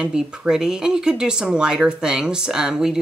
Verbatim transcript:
and be pretty. And you could do some lighter things. Um, we do